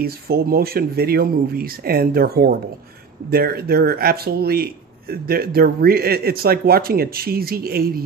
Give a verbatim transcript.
these full motion video movies, and they're horrible. They're they're absolutely they're, they're re it's like watching a cheesy eighties